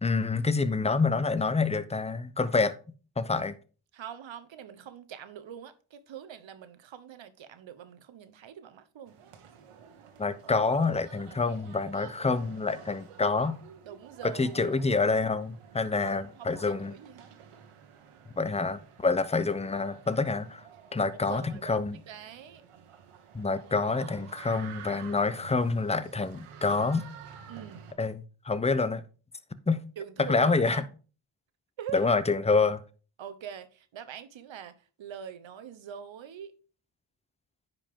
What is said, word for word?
Ừm, cái gì mình nói mà nó lại nói lại được ta? Con vẹt, không phải. Không, không, cái này mình không chạm được luôn á, cái thứ này là mình không thể nào chạm được và mình không nhìn thấy được bằng mắt luôn. Nói có lại thành không và nói không lại thành có. Đúng Có chi chữ gì ở rồi. đây không? Hay là Không phải có chi dùng chữ gì hết. vậy hả? Vậy là phải dùng à, phân tích hả? Nói Đúng có thành rồi, phân không, tích đấy. nói có lại thành không và nói không lại thành có. Ừm, Ê, không biết luôn á. chịu Thật láo thua. bây giờ. Đúng rồi, chừng thua. Ok, đáp án chính là lời nói dối.